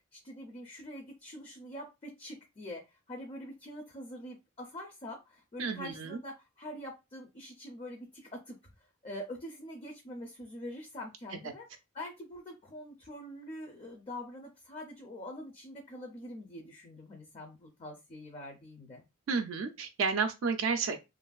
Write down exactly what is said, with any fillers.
işte, ne bileyim, şuraya git, şunu şunu yap ve çık diye, hani, böyle bir kağıt hazırlayıp asarsam, Hı böyle hı. karşısında her yaptığım iş için böyle bir tik atıp, eee, ötesine geçmeme sözü verirsem kendime, Evet. belki burada kontrollü, ııı, davranıp sadece o alan içinde kalabilirim diye düşündüm, hani, sen bu tavsiyeyi verdiğinde. Hı hı. Yani, aslında gerçek